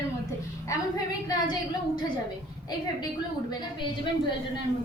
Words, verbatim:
মধ্যে এমন ফেব্রিক না যে এগুলো উঠে যাবে, এই ফেব্রিকগুলো উঠবে না, পেয়ে যাবেন ডুয়াল টোনের মধ্যে।